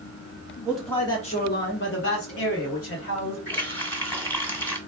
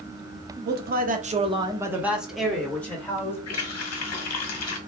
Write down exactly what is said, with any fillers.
Multiply that shoreline by the vast area which had housed